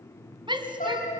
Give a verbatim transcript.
But but